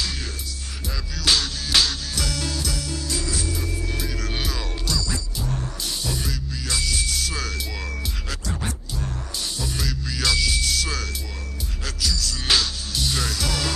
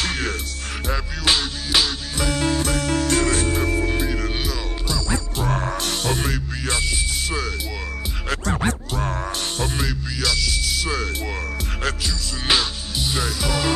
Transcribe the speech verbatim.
Yes, have you maybe, maybe, maybe it ain't meant for me to know. Or maybe I should say, or maybe I should say, that you's an everyday.